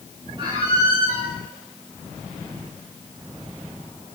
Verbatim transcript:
(no speech)